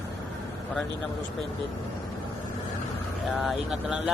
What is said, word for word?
para hindi na suspended. Kaya ingat na lang